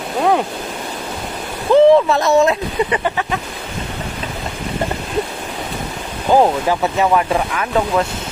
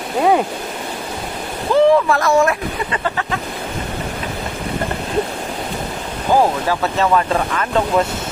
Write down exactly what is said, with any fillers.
อืมโอ้มาเราเลย Oh, dapatnya wader andong, bos.